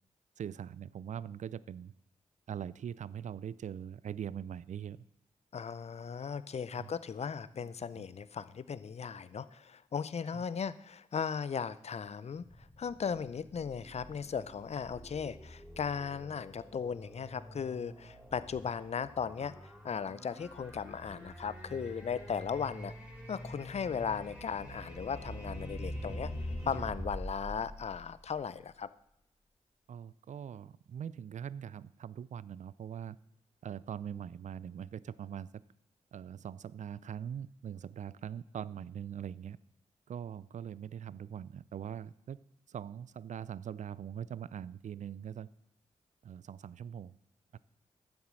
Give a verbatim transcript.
สื่อสารเนี่ยผมว่ามันก็จะเป็นอะไรที่ทำให้เราได้เจอไอเดียใหม่ๆได้เยอะอ๋อโอเคครับก็ถือว่าเป็นเสน่ห์ในฝั่งที่เป็นนิยายเนาะโอเคแล้วอันเนี้ยอ่าอยากถามเพิ่มเติมอีกนิดหนึ่งอะครับในส่วนของอ่าโอเคการอ่านการ์ตูนอย่างเงี้ยครับคือปัจจุบันณตอนเนี้ยอ่าหลังจากที่คุณกลับมาอ่านนะครับคือในแต่ละวันน่ะอาคุณให้เวลาในการอ่านหรือว่าทำงานอดิเรกตรงเนี้ยประมาณวันละอ่าเท่าไรเหรอครับเออก็ไม่ถึงกับขั้นกับทำทำทุกวันอะเนาะเพราะว่าเอ่อตอนใหม่ๆมาเนี่ยมันก็จะประมาณสักเอ่อสองสัปดาห์ครั้งหนึ่งสัปดาห์ครั้งตอนใหม่หนึ่งอะไรอย่างเงี้ยก็ก็เลยไม่ได้ทำทุกวันอะแต่ว่าสักสองสัปดาห์สามสัปดาห์ผมก็จะมาอ่านทีหนึ่งก็สักเอ่อสองถึงสามชั่วโมงอะ